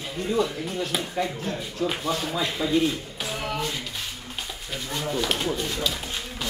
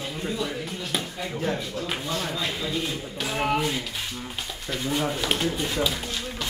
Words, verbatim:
Идет, они должны ходить. Вашу мать подери.